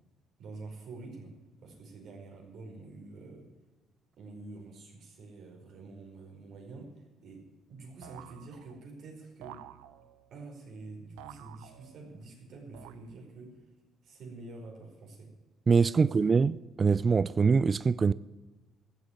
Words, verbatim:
dans un faux rythme, parce que ces derniers albums ont eu, euh, ont eu un succès euh, vraiment euh, moyen. Et du coup, ça me fait dire que peut-être que. Ah, c'est du coup, c'est discutable, discutable le fait de dire que c'est le meilleur rappeur français. Mais est-ce qu'on connaît, honnêtement, entre nous, est-ce qu'on connaît